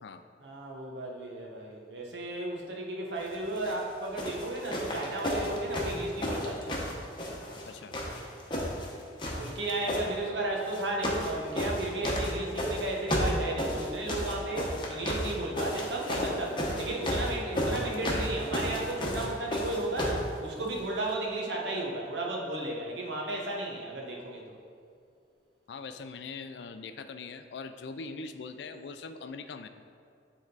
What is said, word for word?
हाँ हाँ वो बात भी है भाई। वैसे उस तरीके के फायदे हुए आप अगर देखोगे ना तो चाइना वाले देखोगे ना पैकेज नहीं होता। अच्छा क्योंकि यहाँ ऐसा बिजनेस का रास्ता था नहीं, उनके यहाँ फिर भी ऐसे इंग्लिश सीखने का ऐसे रिवाज है नहीं, दूसरे लोग वहाँ पे इंग्लिश नहीं बोल पाते सब समझता, लेकिन उतना उतना मैंडेटरी नहीं है। हमारे यहाँ तो छोटा मोटा भी कोई होगा ना उसको भी थोड़ा बहुत इंग्लिश आता ही होगा, थोड़ा बहुत बोल लेगा, लेकिन वहाँ पे ऐसा नहीं है अगर देखोगे तो। हाँ वैसे मैंने देखा तो नहीं है, और जो भी इंग्लिश बोलते हैं वो सब अमेरिका में